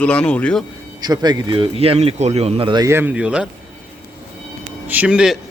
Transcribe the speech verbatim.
Dulanı oluyor. Çöpe gidiyor. Yemlik oluyor, onlara da yem diyorlar. Şimdi